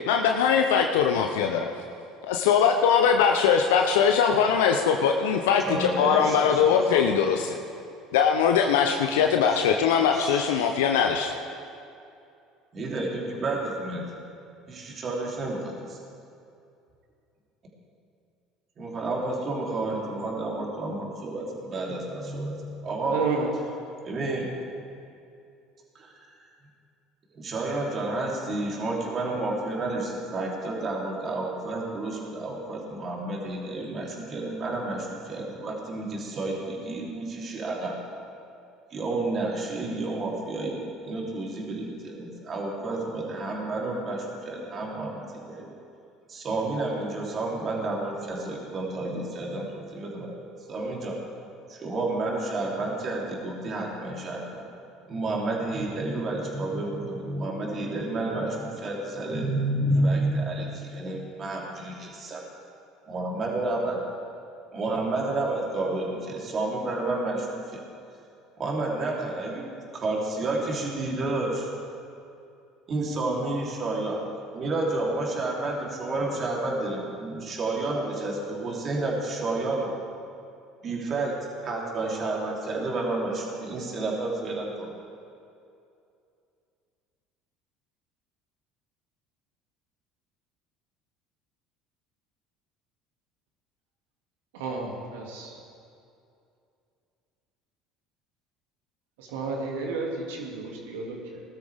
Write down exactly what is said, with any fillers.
من به همین فاکتور مافیا دارم. صحبت با آقای بخشایش بخشایش هم خانم اسکوپو، این فکتی که آرام برات آورد خیلی درسته در مورد مشکوکیت بخشایش، چون من بخشایش رو مافیا نداشتم. یه دقیقه بی بعد دادمت هیچی چالش نمیخواد است که میخواد اما پس تو میخواد اتفاقا در مورد تو هم میخوام صحبت کنم بعد از من صحبت کنم. آقا ببین شایان جان هستی، شما که منو مافیا نداشتی، فکتات در مورد هوافز درست بود. هوافز محمد حیدری مشکوک کرده، منم مشکوک کرده. وقتی میگه سایت بگیر میکشی عقب، یا اون نقشیه یا مافیایی. اینو توضیح بده تو ترمت. هوافز اومده هم منو مشکوک کرده هم محمد حیدری. سامین هم اینجا. سامین من در مورد کسایی که خودم تارگت کردم توضیح بدم. سامین جان شما منو شهروند کردی، گفتی حتما شهروند. محمد حیدری رو برای چی کاور میکنی؟ محمد حیدری منو مشکوک کرده سر فکت الکی، یعنی من همونجوری حسم. محمد رو نباید محمد رو نباید کاور میکرد. سامین برای من مشکوکه. محمد نخند، اگه کارت سیاه کشیدی داداش. این سامین شایان میلاد جان ما شهروندیم، شما هم شهروند داریم. شایان رو نشسته، حسین هم که شایان رو بی فکت حتما شهروند کرده برای من مشکوکه. این سه نفر فعلا تا آه پس پس محمد حیدری برات هیچی بوده، باش دیالوگ کرد.